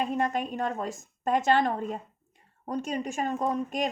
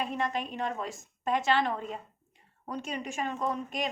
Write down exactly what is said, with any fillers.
कहीं ना कहीं इनर वॉइस पहचान हो रही है, उनकी इंट्यूशन उनको उनके